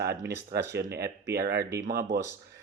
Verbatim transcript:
administrasyon ni F P R R D mga boss,